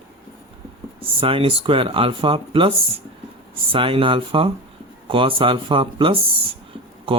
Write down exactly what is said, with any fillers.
sine square alpha plus sine alpha cos alpha plus